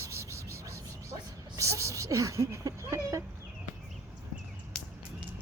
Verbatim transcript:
What?